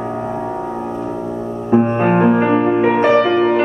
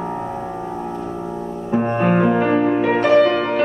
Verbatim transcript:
(no speech)